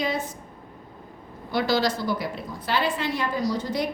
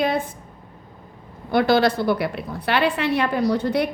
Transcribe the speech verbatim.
और Taurus Virgo Capricorn सारे sign यहाँ पे मौजूद है।